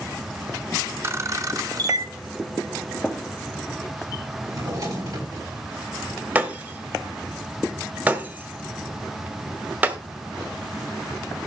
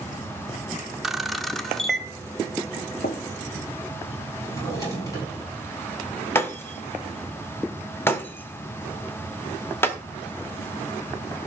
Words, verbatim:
(no speech)